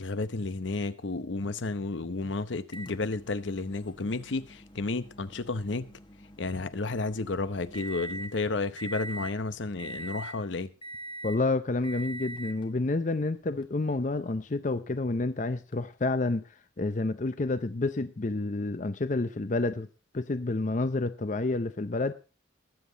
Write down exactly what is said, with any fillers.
الغابات اللي هناك و- ومثلا و- ومناطق جبال التلج اللي هناك، وكمية في كمية أنشطة هناك. يعني ع- الواحد عايز يجربها أكيد. ولا أنت إيه رأيك في بلد معينة مثلا نروحها ولا إيه؟ والله كلام جميل جدا. وبالنسبة ان انت بتقول موضوع الانشطة وكده، وان انت عايز تروح فعلا آه، زي ما تقول كده تتبسط بالانشطة اللي في البلد وتتبسط بالمناظر الطبيعية اللي في البلد،